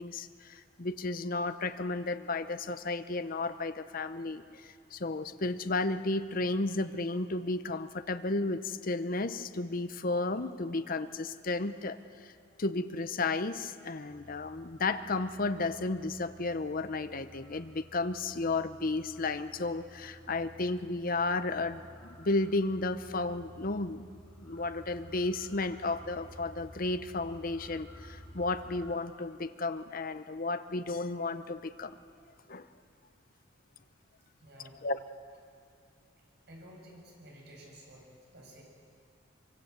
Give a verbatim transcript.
things which is not recommended by the society and nor by the family. So, spirituality trains the brain to be comfortable with stillness, to be firm, to be consistent, to be precise, and um, that comfort doesn't disappear overnight. I think it becomes your baseline. So, I think we are uh, building the found no what to tell basement of the for the great foundation, what we want to become and what we don't want to become. Yeah, I don't think meditations work the same.